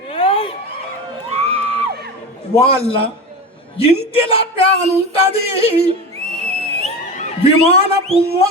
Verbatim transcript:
వాళ్ళ ఇంటిల ప్యాన్ ఉంటది, విమానపు